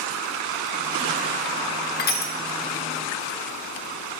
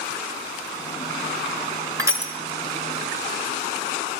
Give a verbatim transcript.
(no speech)